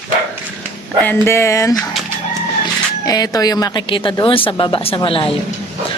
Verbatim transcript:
And then, ito yung makikita doon sa baba sa malayo.